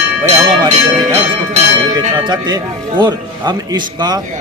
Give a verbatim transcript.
भाई हम हमारी कमी है उसको नहीं बेचना चाहते और हम इसका